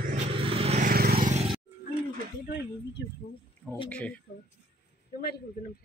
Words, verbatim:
Okay.